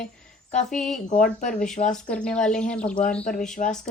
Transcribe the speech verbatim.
काफ़ी गॉड पर विश्वास करने वाले हैं, भगवान पर विश्वास